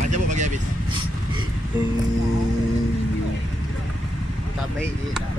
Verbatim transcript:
Aja mau bagi habis. Hmm. Tambah ini.